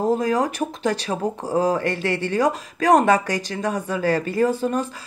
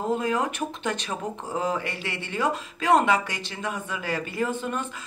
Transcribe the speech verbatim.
oluyor. Çok da çabuk elde ediliyor. Bir on dakika içinde hazırlayabiliyorsunuz.